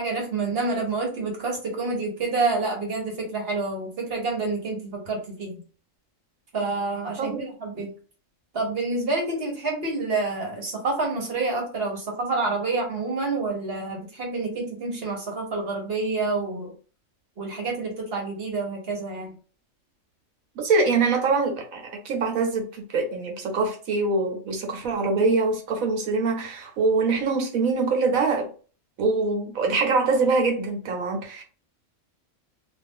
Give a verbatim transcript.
عارف ما انما لما قلتي بودكاست كوميدي وكده، لا بجد فكرة حلوة وفكرة جامدة انك انت فكرتي فيه، فعشان كده حبيت. طب بالنسبة لك انت بتحبي ال- الثقافة المصرية اكتر او الثقافة العربية عموما، ولا بتحبي انك انت تمشي مع الثقافة الغربية و... والحاجات اللي بتطلع جديدة وهكذا يعني؟ بصي، يعني انا طبعا اكيد بعتز ب- ب- يعني بثقافتي والثقافه العربيه والثقافه المسلمه، وان احنا مسلمين وكل ده، ودي حاجه بعتز بيها جدا طبعا.